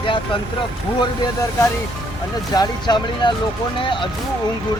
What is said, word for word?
ત્યાં તંત્ર ઘોર બેદરકારી અને જાડી ચામડીના લોકોને હજુ ઊંઘ